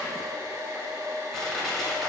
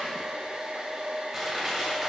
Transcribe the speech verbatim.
(no speech)